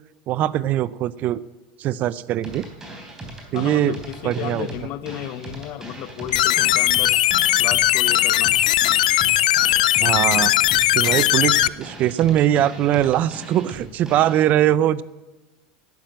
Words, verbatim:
वहां पे नहीं वो खुद के से सर्च करेंगे, तो हाँ ये मतलब किसी के बढ़िया अंदर होगा। हिम्मत ही नहीं होगी ना यार, मतलब पुलिस स्टेशन के अंदर लाश को ये करना। हाँ, कि भाई पुलिस स्टेशन में ही आप ल- लाश को छिपा दे रहे हो,